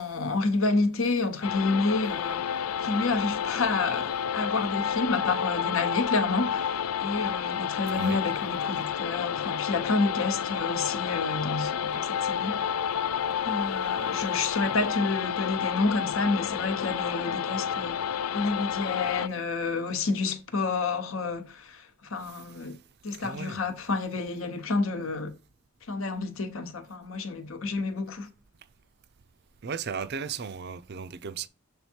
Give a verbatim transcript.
en rivalité entre guillemets, heu, qui lui arrive pas à à voir des films à part, heu, des navets clairement et heu, il est très ami avec les producteurs, enfin puis il y a plein de cast, heu, aussi, heu, dans ce dans cette série. Heu, je je saurais pas te donner des noms comme ça, mais c'est vrai qu'il y a des des castes, heu, hollywoodiennes, heu, aussi du sport, heu, enfin, heu, des Ah stars du ouais. rap, enfin il y avait il y avait plein de plein d'invités comme ça, enfin moi j'aimais beau j'aimais beaucoup. Ouais, c'est intéressant, hein, présenté comme ça.